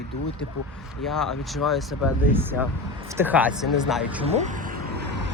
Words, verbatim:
Йду, типу, я відчуваю себе десь в Техасі, не знаю чому.